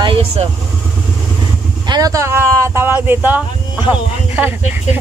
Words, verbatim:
Ayos oh. Ano to, uh, tawag dito? Ano, ang